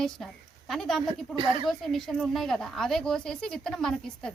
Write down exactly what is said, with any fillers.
వేసినారు. కానీ దాంట్లోకి ఇప్పుడు వరి కోసే మిషన్లు ఉన్నాయి కదా, అవే కోసేసి విత్తనం మనకి ఇస్తుంది.